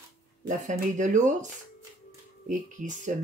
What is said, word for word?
la famille de l'ours et qui se